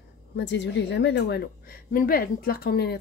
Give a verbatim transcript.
ما تزيدوا ليه لا ما لا والو. من بعد نتلاقاو منين